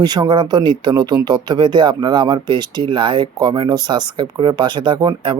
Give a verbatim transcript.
সংক্রান্ত নিত্য নতুন তথ্য পেতে আপনারা আমার পেজটি লাইক, কমেন্ট ও সাবস্ক্রাইব করে পাশে থাকুন এবং